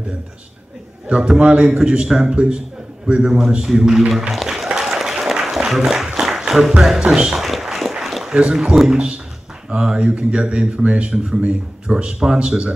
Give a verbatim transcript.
Dentist. Doctor Marlene, could you stand, please? We want to see who you are. Her, her practice is in Queens. Uh, you can get the information from me. To our sponsors.